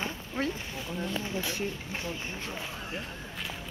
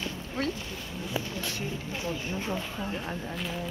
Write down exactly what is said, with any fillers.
Oui. On a reçu nos enfants à